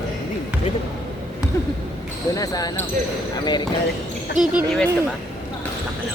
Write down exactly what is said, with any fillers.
Hindi. Doon na sa ano, America. U S ka ba?